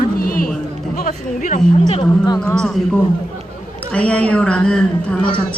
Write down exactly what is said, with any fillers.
아니 그거가 지금 우리랑 반대로 오잖아. 감사드리고 아이아이오라는 단어 자체